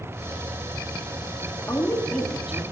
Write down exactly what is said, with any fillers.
Oh, wait,